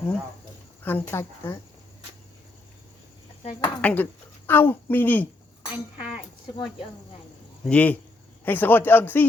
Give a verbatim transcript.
อืมหั่นใส่นะใส่บ้างอันก็เอ้ามีนี่anh tha sơ ngô cho ơn ngày gì hay sơ ngô cho ơn si